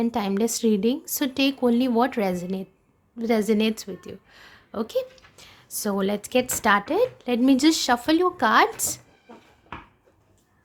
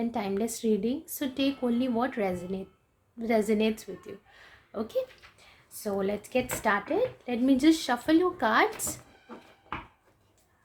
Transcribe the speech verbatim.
and timeless reading. So take only what resonate, resonates with you. Okay, so let's get started. Let me just shuffle your cards.